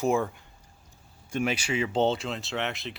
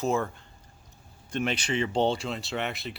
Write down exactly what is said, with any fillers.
for to make sure your ball joints are actually